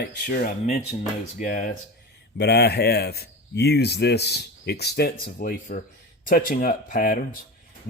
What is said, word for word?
Make sure I mention those guys, but I have used this extensively for touching up patterns.